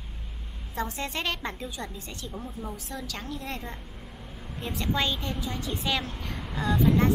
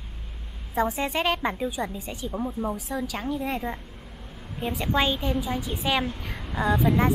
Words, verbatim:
Dòng xe Z S bản tiêu chuẩn thì sẽ chỉ có một màu sơn trắng như thế này thôi ạ. Thì em sẽ quay thêm cho anh chị xem uh, phần la